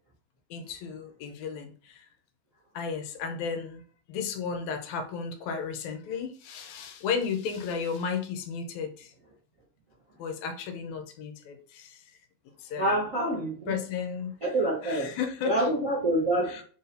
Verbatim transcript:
into a villain. Ah, yes. And then this one that happened quite recently, when you think that your mic is muted, but it's actually not muted. It's How, um how you do? person. I feel like uh, how, how does that